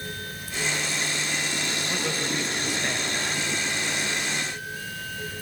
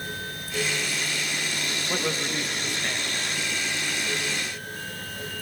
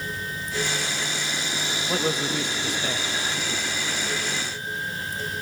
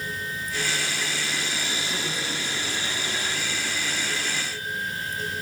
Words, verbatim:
What was the use of this man?